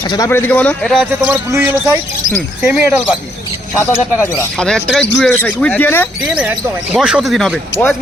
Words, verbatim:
আচ্ছা তারপরে এদিকে বলো, এটা আছে তোমার ব্লু ইয়েলো সাইড সেমি এডাল পাখি, সাত হাজার টাকা জোড়া। সাত হাজার টাকায় blue yellow side with DNA. DNA একদম। বয়স কত দিন হবে? বয়স